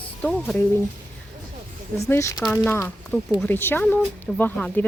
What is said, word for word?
сто гривень. Знижка на крупу гречану, вага дев'ятнадцять.